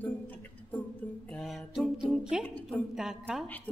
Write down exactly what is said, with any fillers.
tum tum tum tum tum tum que tum taca